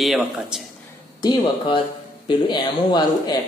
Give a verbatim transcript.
એ વખત છે તે વખત પેલું એમો વાળું